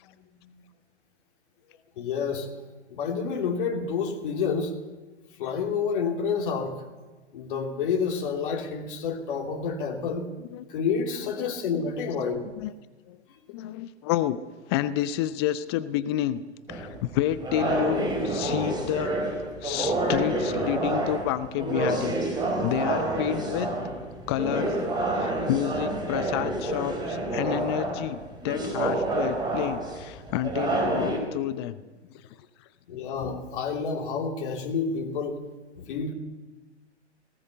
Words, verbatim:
Yes. By the way, look at those pigeons flying over entrance arc. The way the sunlight hits the top of the temple creates such a cinematic vibe. Oh, and this is just a beginning. Wait till you see the streets leading to Banke Bihari. They are filled with color, music, prasad shops, and energy that hard to explain until you walk through them. Yeah, I love how casually people feed